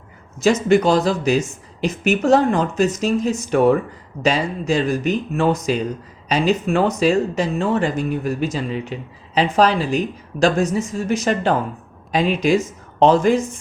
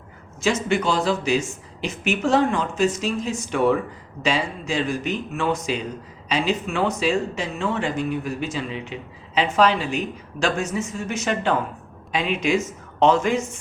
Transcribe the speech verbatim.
Just because of this, if people are not visiting his store, then there will be no sale. And if no sale, then no revenue will be generated. And finally, the business will be shut down. And it is always